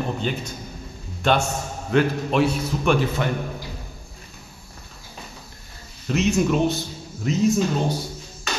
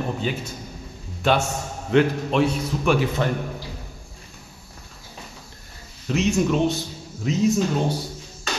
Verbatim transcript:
Objekt, das wird euch super gefallen. Riesengroß, riesengroß.